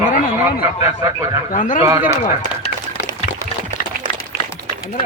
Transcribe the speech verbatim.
अंदर अंदर अंदर अंदर